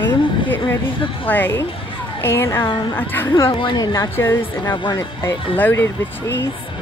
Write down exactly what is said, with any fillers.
I'm getting ready to play, and um, I told him I wanted nachos and I wanted it loaded with cheese.